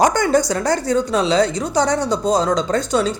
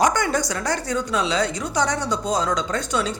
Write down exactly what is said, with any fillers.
auto index ரெண்டாயிரத்தி இருபத்தி நாலுல இருபத்தாறாயிரம் இருந்தப்போ அதனோட பிரைஸ் டர்னிங்